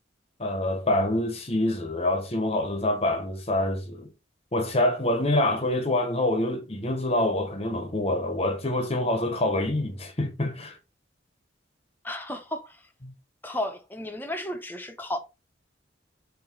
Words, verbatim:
呃，百分之七十，然后期末考试占百分之三十。我前我那两个作业做完之后，我就已经知道我肯定能过了。我最后期末考试考个 E。考你们那边是不是只是考